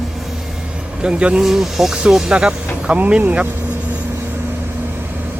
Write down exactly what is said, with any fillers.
เครื่องยนต์หกสูบนะครับคัมมินครับ